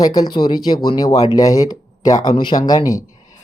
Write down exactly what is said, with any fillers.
Cycle चोरीचे गुन्हे वाढले आहेत. त्या अनुषंगाने